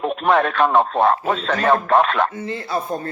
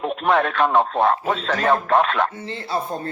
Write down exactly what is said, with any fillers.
o kuma yɛrɛ kan ka fɔ o sariya ba fila ni a faamuya